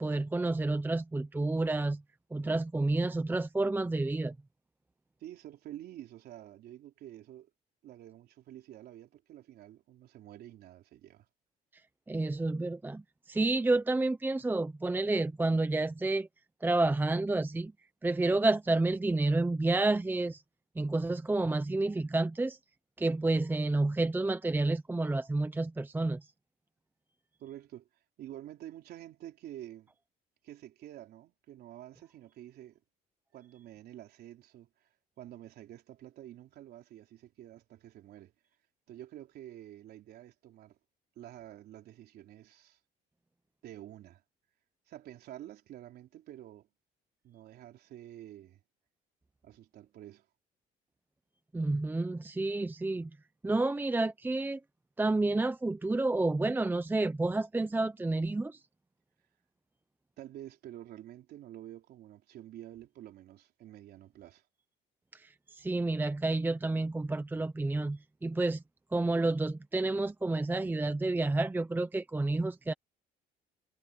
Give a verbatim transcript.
poder conocer otras culturas, otras comidas, otras formas de vida. Sí, ser feliz, o sea, yo digo que eso le agrega mucho felicidad a la vida porque al final uno se muere y nada se lleva. Eso es verdad. Sí, yo también pienso, ponele, cuando ya esté trabajando así, prefiero gastarme el dinero en viajes, en cosas como más significantes, que pues en objetos materiales como lo hacen muchas personas. Correcto. Igualmente hay mucha gente que, que se queda, ¿no? Que no avanza, sino que dice, cuando me den el ascenso, cuando me salga esta plata y nunca lo hace y así se queda hasta que se muere. Entonces yo creo que la idea es tomar la- las decisiones de una. O sea, pensarlas claramente, pero no dejarse asustar por eso. Ujú, sí, sí. No, mira que también a futuro, o bueno, no sé, ¿vos has pensado tener hijos? Tal vez, pero realmente no lo veo como una opción viable, por lo menos en mediano plazo. Sí, mira, acá y yo también comparto la opinión. Y pues como los dos tenemos como esa agilidad de viajar, yo creo que con hijos